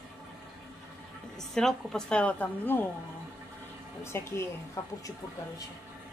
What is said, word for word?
Стиралку поставила там, ну, всякие капур-чупур, короче.